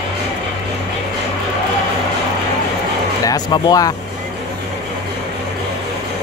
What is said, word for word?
That's my boy.